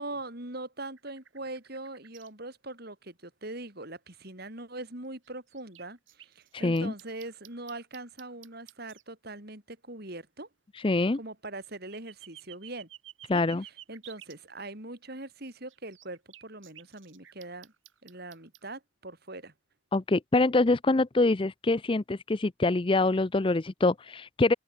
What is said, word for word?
No, no tanto en cuello y hombros, por lo que yo te digo, la piscina no es muy profunda, Sí, entonces no alcanza uno a estar totalmente cubierto sí, como para hacer el ejercicio bien, ¿sí? claro. Entonces hay mucho ejercicio que el cuerpo, por lo menos a mí me queda la mitad por fuera. Ok, pero entonces cuando tú dices que sientes que sí te ha aliviado los dolores y todo, ¿quieres